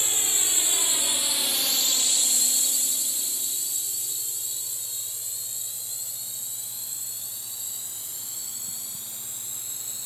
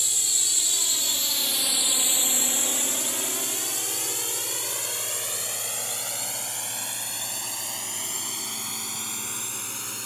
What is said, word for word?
(no speech)